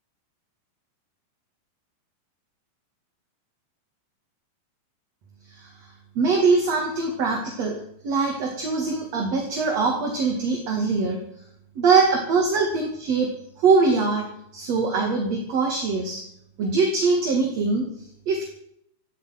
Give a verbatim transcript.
Maybe something practical, like uh, choosing a better opportunity earlier. But a personal thing shape who we are, so I would be cautious. Would you change anything if